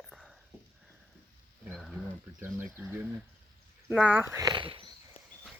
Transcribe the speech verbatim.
Yeah, you want to pretend like you're getting it? Nah.